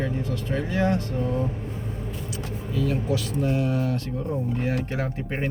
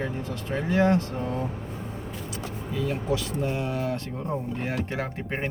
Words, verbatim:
dito sa Australia. So yun yung cost na siguro hindi natin kailangan tipirin